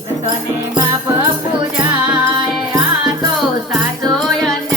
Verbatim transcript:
તને બાપ પૂજાય આ તો સાચો